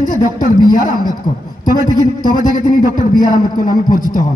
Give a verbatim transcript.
Doctor B আর আম্বেদকর, তবে থেকে তবে থেকে তিনি ডক্টর বি আর আম্বেদকর নামে পরিচিত হন।